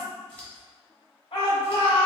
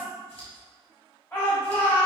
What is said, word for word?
(no speech)